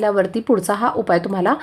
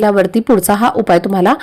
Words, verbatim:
वरती पुढचा हा उपाय तुम्हाला